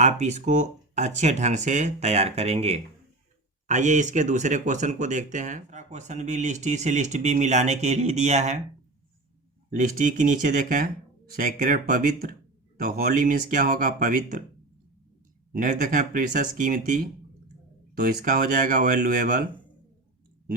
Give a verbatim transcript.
आप इसको अच्छे ढंग से तैयार करेंगे। आइए इसके दूसरे क्वेश्चन को देखते हैं। दूसरा क्वेश्चन भी लिस्ट ई से लिस्ट बी मिलाने के लिए दिया है। लिस्ट ई के नीचे देखें सेक्रेड पवित्र, तो होली मीन्स क्या होगा? पवित्र। नेक्स्ट देखें प्रीशियस कीमती, तो इसका हो जाएगा वैल्यूएबल।